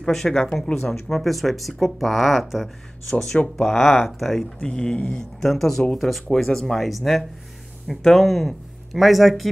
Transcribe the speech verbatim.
para chegar à conclusão de que uma pessoa é psicopata, sociopata e, e, e tantas outras coisas mais, né? Então, mas aqui